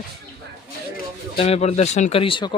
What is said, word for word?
તમે પણ દર્શન કરી શકો।